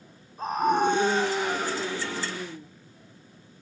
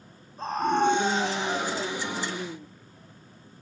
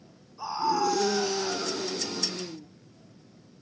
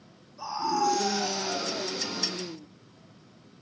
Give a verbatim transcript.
(no speech)